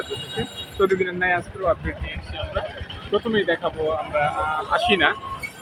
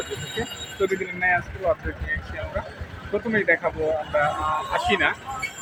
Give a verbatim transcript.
প্রতিদিনের ন্যায় আজকেও আপডেট নিয়ে এসেছি আমরা। প্রথমেই দেখাবো আমরা আশিনা